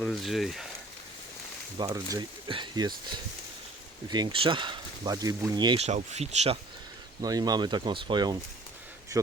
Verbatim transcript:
bardziej, bardziej jest większa, bardziej bujniejsza, obfitsza. No i mamy taką swoją